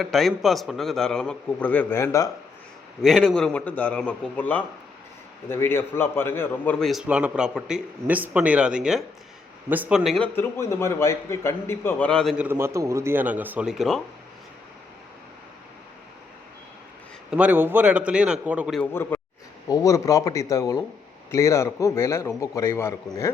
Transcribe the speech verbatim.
Time pass பண்ணவங்க தாராளமாக கூப்பிடவே வேண்டாம், வேணுங்கிறவங்க மட்டும் தாராளமாக கூப்பிடலாம். இந்த வீடியோ ஃபுல்லாக பாருங்கள், ரொம்ப ரொம்ப யூஸ்ஃபுல்லான ப்ராப்பர்ட்டி, மிஸ் பண்ணிடாதீங்க. மிஸ் பண்ணிங்கன்னா திரும்ப இந்த மாதிரி வாய்ப்புகள் கண்டிப்பாக வராதுங்கிறது மாத்திரம் உறுதியாக நாங்கள் சொல்லிக்கிறோம். இந்த மாதிரி ஒவ்வொரு இடத்துலையும் நான் போடக்கூடிய ஒவ்வொரு ஒவ்வொரு ப்ராப்பர்ட்டி தகவலும் கிளியராக இருக்கும், விலை ரொம்ப குறைவாக இருக்குங்க.